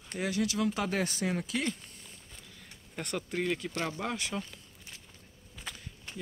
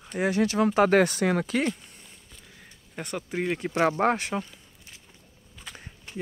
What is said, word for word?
Aí a gente vamos estar tá descendo aqui, essa trilha aqui para baixo, ó.